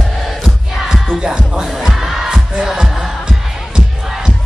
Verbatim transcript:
ทุกอย่างเอาใหม่ให้เอาใหม่